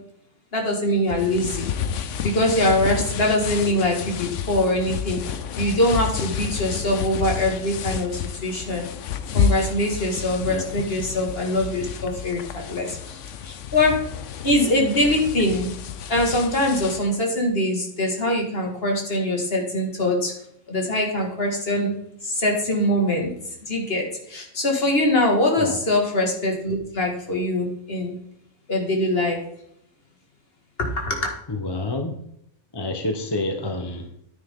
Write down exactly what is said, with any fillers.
that doesn't mean you are lazy. Because you are rest, that doesn't mean like you be poor or anything. You don't have to beat yourself over every kind of situation. Congratulate yourself, respect yourself, and love yourself regardless. Well, it's a daily thing. And sometimes or some certain days, there's how you can question your certain thoughts, or there's how you can question certain moments. Do you get? So for you now, what does self-respect look like for you in your daily life? Well, I should say um